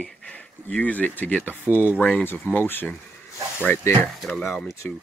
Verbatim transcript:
use it to get the full range of motion right there. It allowed me to